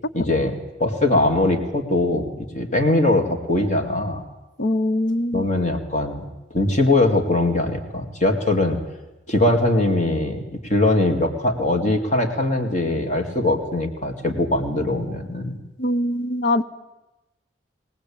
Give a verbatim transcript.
이제 버스가 아무리 커도 이제 백미러로 다 보이잖아. 음, 그러면 약간 눈치 보여서 그런 게 아닐까? 지하철은 기관사님이 이 빌런이 몇 칸, 어디 칸에 탔는지 알 수가 없으니까 제보가 안 들어오면은. 음, 아,